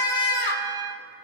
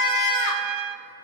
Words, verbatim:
(no speech)